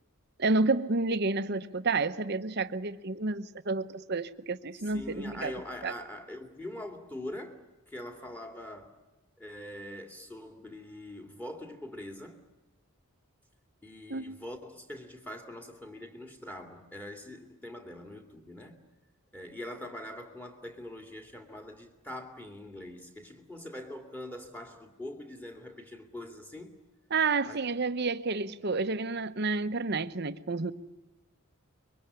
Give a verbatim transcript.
Eu nunca me liguei nessa, tipo, tá, eu sabia dos chakras e afins, mas essas outras coisas, tipo, questões Sim, financeiras aí, ligadas eu- aos chakras. a- a- eu vi uma autora que ela falava é, sobre voto de pobreza e votos que a gente faz para nossa família que nos travam. Era esse o tema dela no YouTube, né? É, e ela trabalhava com uma tecnologia chamada de tapping em inglês, que é tipo quando você vai tocando as partes do corpo e dizendo, repetindo coisas assim. Ah, sim, eu já vi aqueles, tipo, eu já vi na, na internet, né? Tipo, uns